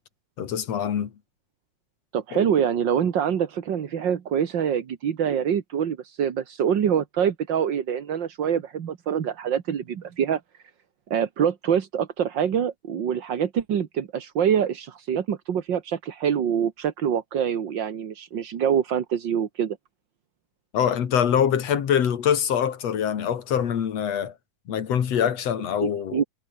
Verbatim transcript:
لو تسمع عنه. طب حلو، يعني لو انت عندك فكرة ان في حاجة كويسة جديدة يا ريت تقول لي. بس بس قول لي هو التايب بتاعه ايه، لان انا شوية بحب اتفرج على الحاجات اللي بيبقى فيها بلوت تويست اكتر حاجة، والحاجات اللي بتبقى شوية الشخصيات مكتوبة فيها بشكل حلو وبشكل واقعي، ويعني مش مش جو فانتزي وكده. اه، انت لو بتحب القصة اكتر يعني اكتر من آه، ما يكون في اكشن او